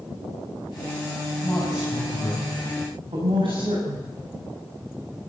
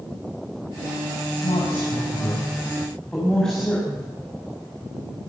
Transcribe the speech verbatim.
Much, but more certain.